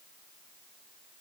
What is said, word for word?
(no speech)